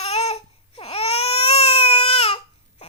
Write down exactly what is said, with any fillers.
(no speech)